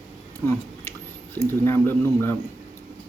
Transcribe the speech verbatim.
เส้นถืองามเริ่มนุ่มแล้ว